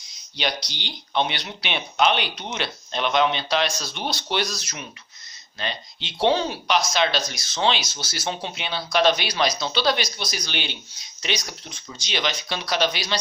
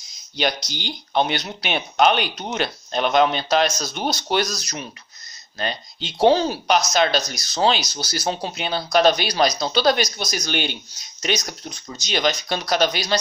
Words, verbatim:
e aqui ao mesmo tempo. A leitura ela vai aumentar essas duas coisas junto, né? E com o passar das lições, vocês vão compreendendo cada vez mais. Então, toda vez que vocês lerem três capítulos por dia, vai ficando cada vez mais